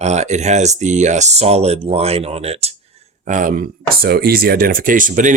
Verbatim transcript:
uh, it has the uh, solid line on it. Um, so easy identification. But anyway,